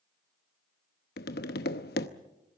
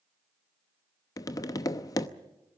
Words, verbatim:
(no speech)